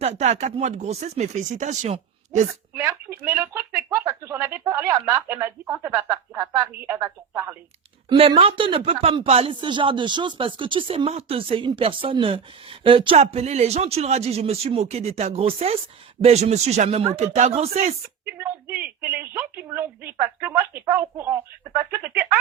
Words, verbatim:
t'as quatre mois de grossesse, mes félicitations. Yes. Merci. Mais le truc, c'est quoi? Parce que j'en avais parlé à Marthe. Elle m'a dit quand elle va partir à Paris, elle va t'en parler. Mais Marthe ne peut pas me parler ce genre de choses parce que tu sais, Marthe, c'est une personne... Euh, tu as appelé les gens, tu leur as dit, je me suis moqué de ta grossesse. Ben, je me suis jamais moqué de ta grossesse. C'est les gens qui me l'ont dit. C'est les gens qui me l'ont dit parce que moi, je n'étais pas au courant. C'est parce que c'était